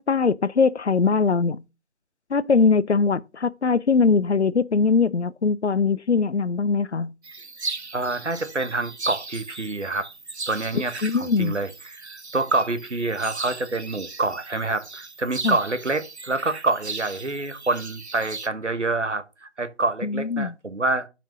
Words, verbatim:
ใต้ประเทศไทยบ้านเราเนี่ย ถ้าเป็นในจังหวัดภาคใต้ที่มันมีทะเลที่เป็นเงียบๆเนี้ยคุณปอนมีที่แนะนำบ้างไหมคะ เอ่อน่าจะเป็นทางเกาะพีพีอะครับ ตัวเนี้ยเงียบอืของจริงมเลย ตัวเกาะพีพีอะครับเขาจะเป็นหมู่เกาะใช่ไหมครับ จะมีค่ะเกาะเล็กๆ แล้วก็เกาะใหญ่ๆที่คนไปกันเยอะๆอะครับไอ้เกาะอืเล็กๆน่ะมผมว่า